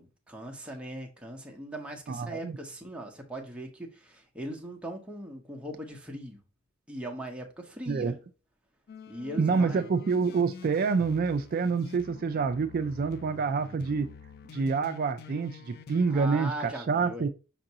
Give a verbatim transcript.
Cansa, né? Cansa. Ainda mais que essa Ah, época, assim, ó, você pode ver que eles não estão com, com roupa de frio. E é uma época fria. é. E eles Não, mas é vai. porque o- os ternos, né? Os ternos, não sei se você já viu que eles andam com uma garrafa de, de água ardente, de pinga, né? De Ah, já vi, cachaça. ué.